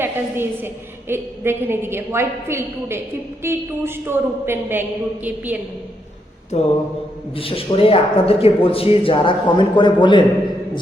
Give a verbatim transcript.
Status দিয়েছে দেখেন এদিকে Whitefield today fifty two store open Bangalore KPN. তো বিশেষ করে আপনাদেরকে বলছি যারা কমেন্ট করে বলেন